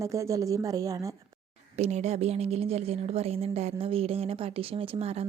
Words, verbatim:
എന്നൊക്കെ ജലജയും പറയുകയാണ്. പിന്നീട് അബിയാണെങ്കിലും ജലജനോട് പറയുന്നുണ്ടായിരുന്നു വീട് ഇങ്ങനെ പാർട്ടീഷൻ വെച്ച് മാറാൻ